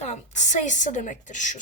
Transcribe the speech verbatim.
Tamam, sayısı demektir şu